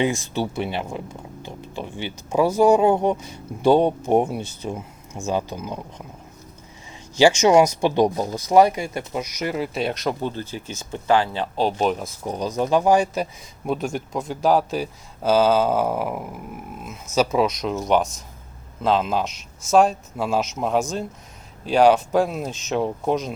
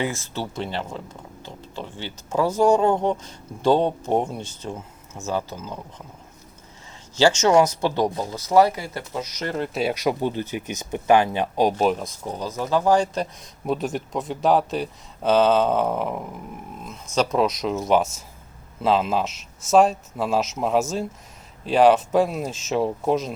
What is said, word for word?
ступеня вибору, тобто від прозорого до повністю затонованого. Якщо вам сподобалось, лайкайте, поширюйте. Якщо будуть якісь питання, обов'язково задавайте, буду відповідати. Запрошую вас на наш сайт, на наш магазин. Я впевнений, що кожен